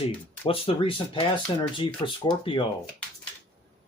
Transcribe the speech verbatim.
What's the recent past energy for Scorpio?